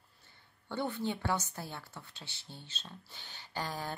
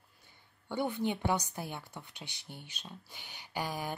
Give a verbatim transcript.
równie proste jak to wcześniejsze.